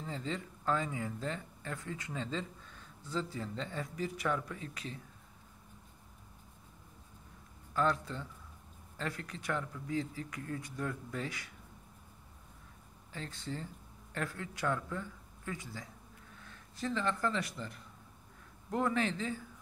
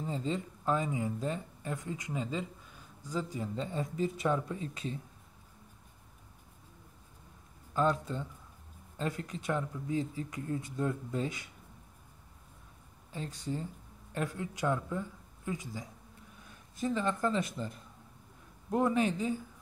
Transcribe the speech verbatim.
nedir? Aynı yönde. F üç nedir? Zıt yönde. F bir çarpı iki artı F iki çarpı bir, iki, üç, dört, beş eksi F üç çarpı üç D. Şimdi arkadaşlar bu neydi?